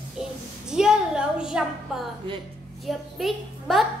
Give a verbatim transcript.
is yellow jumper. Good. The big bird